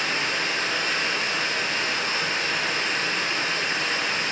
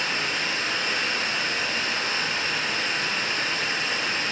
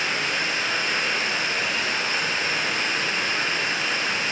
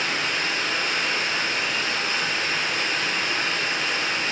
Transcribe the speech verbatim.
(no speech)